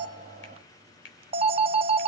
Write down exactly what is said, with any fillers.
(no speech)